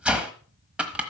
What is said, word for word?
(no speech)